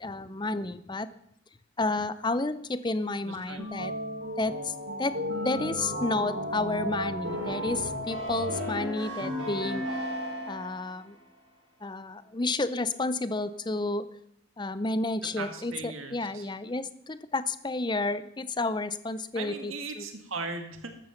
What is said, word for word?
uh, money, but uh, I will keep in my mind that that's that that is not our money. That is people's money that being um, uh, we should responsible to uh, The manage it. It's a, yeah, taxpayers. yeah, yes, to the taxpayer. It's our I mean, responsibility to. it's hard